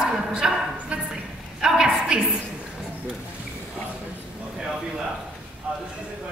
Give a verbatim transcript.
Push-up. Let's see. Oh yes, please. Okay, I'll be loud. Uh, this is